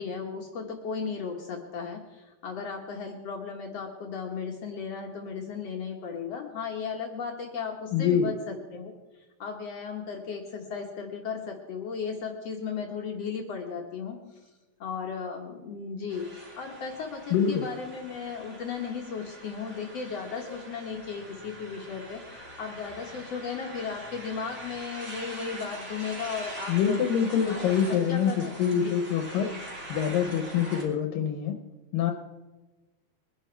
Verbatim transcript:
है, उसको तो कोई नहीं रोक सकता है। अगर आपका हेल्थ प्रॉब्लम है तो आपको द मेडिसिन लेना है तो मेडिसिन लेना ही पड़ेगा। हाँ, ये अलग बात है कि आप उससे भी जी, बच सकते हो। आप व्यायाम करके, एक्सरसाइज़ करके कर सकते हो। ये सब चीज़ में मैं थोड़ी ढीली पड़ जाती हूँ। और उम, जी, और पैसा बचत के बिल्कुल। बारे में मैं उतना नहीं सोचती हूँ। देखिए, ज़्यादा सोचना नहीं चाहिए किसी भी विषय पे। आप ज़्यादा सोचोगे ना, फिर आपके दिमाग में वही-वही बात घूमेगा और आप बिल्कुल, बिल्कुल, आप सही कह रहे खर्चा हैं, करने किसी भी जी, विषय के ऊपर जी। ज़्यादा सोचने की ज़रूरत ही नहीं है। ना